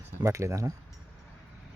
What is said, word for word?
बाटलीदा ना